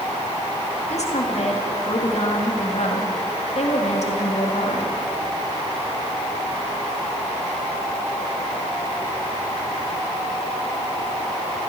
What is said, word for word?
This company broke down and run. They were meant to handle water.